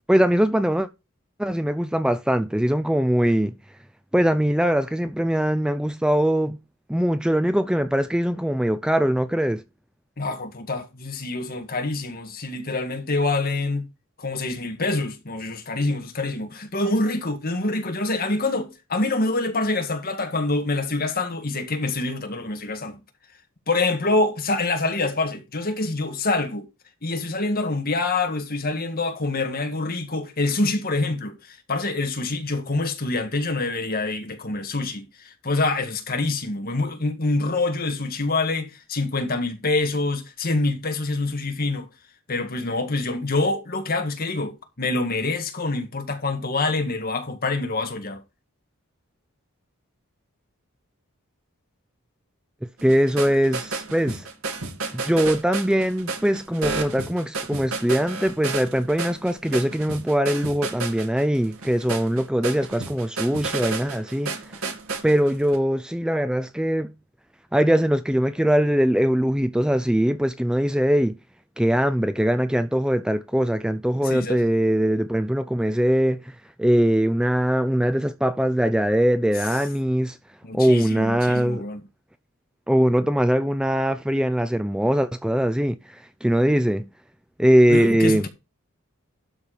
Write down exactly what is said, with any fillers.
Pues a mí esos pan de bono así me gustan bastante, sí son como muy, pues a mí la verdad es que siempre me han, me han gustado mucho, lo único que me parece es que sí son como medio caros, ¿no crees? No, puta, sí, son carísimos. Sí, literalmente valen como seis mil pesos. No, eso es carísimo, eso es carísimo. Pero es muy rico, es muy rico. Yo no sé, a mí cuando, a mí no me duele, parce, gastar plata cuando me la estoy gastando y sé que me estoy disfrutando lo que me estoy gastando. Por ejemplo, sa- en las salidas, parce. Yo sé que si yo salgo y estoy saliendo a rumbear o estoy saliendo a comerme algo rico, el sushi, por ejemplo. Parce, el sushi, yo como estudiante, yo no debería de, de comer sushi. Pues, ah, eso es carísimo. Muy- muy- un, un rollo de sushi vale cincuenta mil pesos, cien mil pesos si es un sushi fino. Pero pues no, pues yo, yo lo que hago es que digo, me lo merezco, no importa cuánto vale, me lo voy a comprar y me lo voy a sollar. Es que eso es, pues, yo también, pues, como, como tal, como, ex- como estudiante, pues, eh, por ejemplo, hay unas cosas que yo sé que yo me puedo dar el lujo también ahí, que son lo que vos decías, cosas como sushi, vainas así, pero yo sí, la verdad es que hay días en los que yo me quiero dar el, el- el lujitos así, pues, que uno dice, hey, qué hambre, qué gana, qué antojo de tal cosa, qué antojo de, Sí, de, ¿sabes? de- de, por ejemplo, uno comerse eh, una, una de esas papas de allá de, de Danis, o Muchísimo, una muchísimo, weón. o uno tomarse alguna fría en las hermosas, cosas así, que uno dice, Mm, ¿qué es, eh, qué?